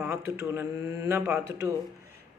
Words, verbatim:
பார்த்துட்டு நன்னா பார்த்துட்டு